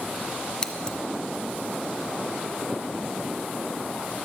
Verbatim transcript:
(no speech)